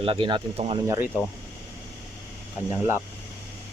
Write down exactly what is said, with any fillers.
Lagyan natin tong ano niya rito, kanyang lock.